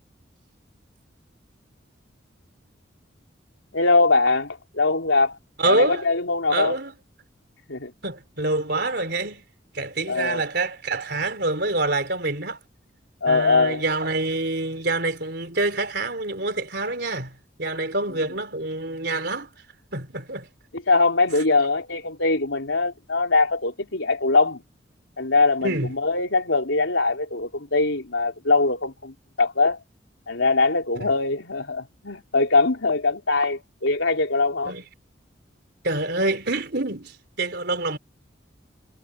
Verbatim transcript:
Hello bạn, lâu không gặp. Dạo này có ừ chơi cái môn nào không? ừ Lâu quá rồi nhỉ, cả tính ra Ờ, là cả cả tháng rồi mới gọi lại cho mình đó. ờ, à, ờ. dạo này dạo này cũng chơi khá khá những môn thể thao đó nha. Dạo này công việc nó cũng nhàn lắm. Biết sao không? Mấy bữa giờ á, trên công ty của mình á, nó đang có tổ chức cái giải cầu lông. Thành ra là mình cũng mới xách vợt đi đánh lại với tụi công ty mà cũng lâu rồi không không tập á. Thành ra đánh nó cũng hơi hơi cấn, hơi cấn tay. Bữa giờ có hay chơi cầu lông không? Trời ơi, chơi cầu lông là